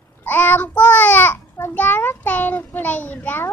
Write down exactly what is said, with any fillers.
Alam ko, maghanap tayo ng play daw.